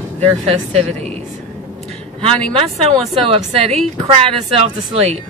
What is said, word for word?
their festivities. Honey, my son was so upset, he cried himself to sleep.